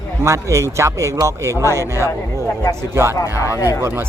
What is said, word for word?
มัดเองจับเองล็อกเองเลยนะครับโอ้โหสุดยอดนะครับมีคนมา